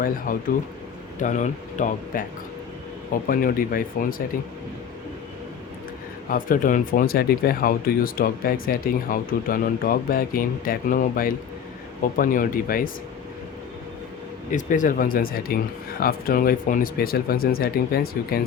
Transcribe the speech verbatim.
While how to turn on talk back. Open your device phone setting. After turn phone setting, how to use talkback setting, how to turn on talkback in Tecno Mobile. Open your device special function setting. After turn on phone special function setting, you can